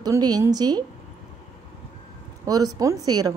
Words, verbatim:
துண்டு இஞ்சி, ஒரு ஸ்பூன் சீரகம்.